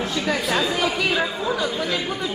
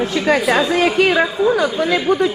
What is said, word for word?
Чекайте, а за який рахунок вони будуть